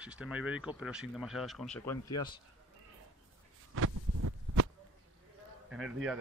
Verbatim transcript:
Sistema ibérico, pero sin demasiadas consecuencias en el día de hoy.